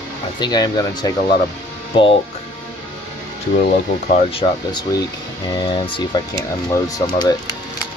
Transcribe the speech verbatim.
I think I am going to take a lot of bulk to a local card shop this week and see if I can't unload some of it.